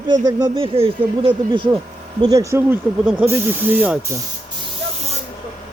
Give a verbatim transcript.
Як надихаєшся, буде тобі що, буде як шелудько, потім ходити і сміятися.